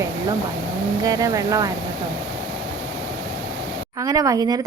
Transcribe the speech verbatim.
വെള്ളം ഭയങ്കര വെള്ളമായിരുന്നു കേട്ടോ. അങ്ങനെ വൈകുന്നേരത്തെ